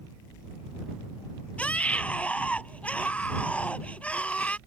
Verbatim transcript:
(no speech)